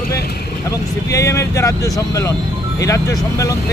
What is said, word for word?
এবং সিপিআইএমের যে রাজ্য সম্মেলন, এই রাজ্য সম্মেলন